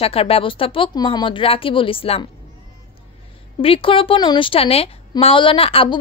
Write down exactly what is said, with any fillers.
শাখার ব্যবস্থাপক মোহাম্মদ রাকিবুল ইসলাম। বৃক্ষরোপণ অনুষ্ঠানে মাওলানা আবু